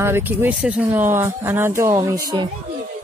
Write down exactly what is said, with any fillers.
Ah, perché questi sono anatomici.